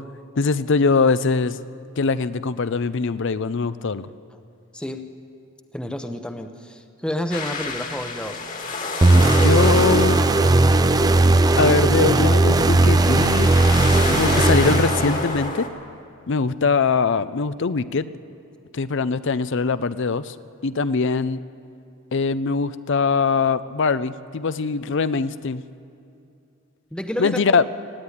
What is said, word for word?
necesito yo a veces que la gente comparta mi opinión por ahí cuando me gustó algo. Sí, tenés razón, yo también. ¿Qué es así una película favorita vos? A ver, de otras que, que salieron recientemente, me gusta, me gustó Wicked. Estoy esperando este año solo la parte dos. Y también eh, me gusta Barbie, tipo así re mainstream. ¿De qué es lo que te... Mentira,